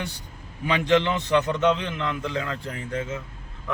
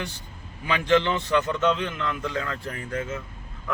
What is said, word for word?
ਮੰਜ਼ਿਲ ਨੂੰ ਸਫ਼ਰ ਦਾ ਵੀ ਆਨੰਦ ਲੈਣਾ ਚਾਹੀਦਾ ਹੈਗਾ।